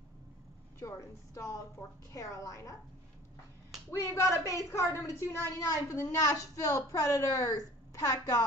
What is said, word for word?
Jordan Staal for Carolina. We've got a base card number two ninety-nine for the Nashville Predators, Pekka